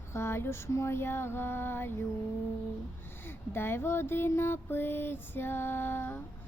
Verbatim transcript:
Галю ж моя, Галю, дай води напиться,